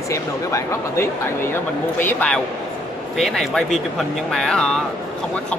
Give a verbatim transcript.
xem được các bạn, rất là tiếc tại vì mình mua vé vào, vé này quay phim chụp hình nhưng mà họ không có không